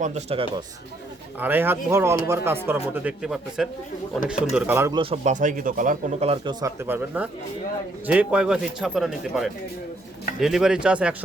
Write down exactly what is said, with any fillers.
পঞ্চাশ টাকা গজ। আড়াই হাত ভর অল ওভার কাজ করার মধ্যে দেখতে পাচ্ছেন, অনেক সুন্দর কালারগুলো সব বাছাইকৃত কালার, কোনো কালার কেউ ছাড়তে পারবেন না। যে কয় গজ ইচ্ছা আপনারা নিতে পারেন। ডেলিভারি চার্জ একশো